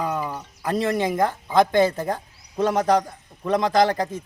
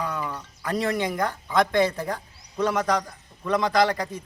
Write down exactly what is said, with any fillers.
అన్యోన్యంగా ఆప్యాయతగా కులమత కులమతాలకు అతీత